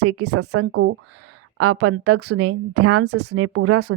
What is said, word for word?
थे कि सत्संग को आप अंत तक सुने, ध्यान से सुने, पूरा सुने।